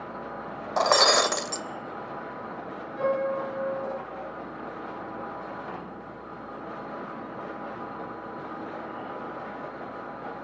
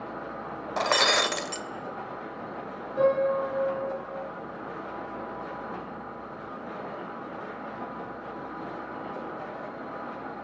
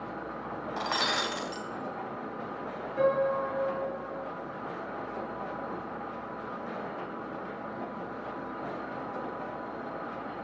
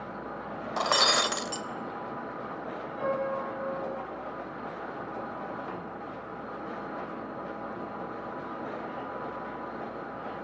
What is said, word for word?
(no speech)